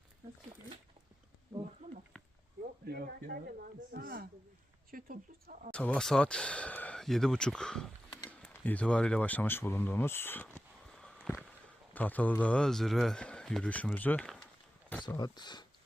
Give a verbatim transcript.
Nasıl çekilir? Toplu mu? Yok, yok ya. Ha. Şey topluysa... Sabah saat yedi buçuk itibariyle başlamış bulunduğumuz Tahtalı Dağı zirve yürüyüşümüzü saat